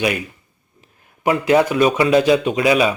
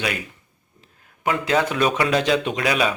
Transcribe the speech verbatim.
जाईल. पण त्याच लोखंडाच्या तुकड्याला